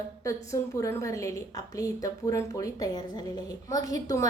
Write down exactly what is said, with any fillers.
टचून पुरण भरलेली आपली इथं पुरणपोळी तयार झालेली आहे। मग ही तुम्हाला